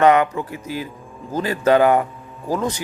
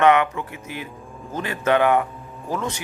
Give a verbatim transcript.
প্রকৃতির গুণের দ্বারা কলুষিত